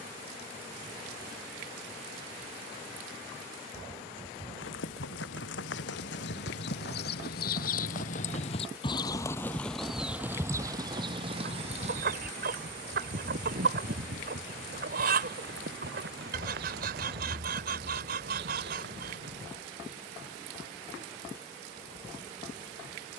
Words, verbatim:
(no speech)